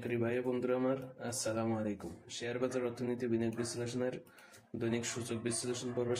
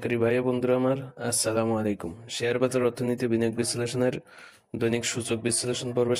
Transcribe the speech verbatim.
প্রিয় ভাই বন্ধুরা আমার আসসালামু আলাইকুম। শেয়ার বাজার অর্থনীতি বিনিয়োগ বিশ্লেষণের দৈনিক সূচক বিশ্লেষণ পর্বে